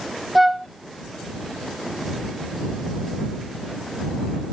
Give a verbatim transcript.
(no speech)